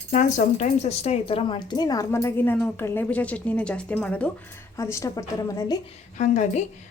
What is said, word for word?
ನಾನು ಸಮ್ಟೈಮ್ಸ್ ಅಷ್ಟೇ ಈ ಥರ ಮಾಡ್ತೀನಿ. ನಾರ್ಮಲಾಗಿ ನಾನು ಕಡಲೆಬೀಜ ಚಟ್ನಿನೇ ಜಾಸ್ತಿ ಮಾಡೋದು, ಅದು ಇಷ್ಟಪಡ್ತಾರೆ ಮನೇಲಿ. ಹಾಗಾಗಿ